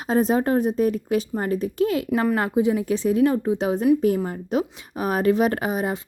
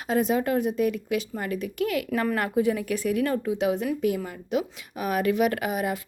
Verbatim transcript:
resort ಅವ್ರ ಜೊತೆ request ಮಾಡಿದ್ದಕ್ಕೆ ನಮ್ಮ ನಾಲ್ಕು ಜನಕ್ಕೆ ಸೇರಿ ನಾವು ಟೂ ತೌಸಂಡ್ ಪೇ ಮಾಡಿದ್ದು ರಿವರ್ ರಾಫ್ಟ್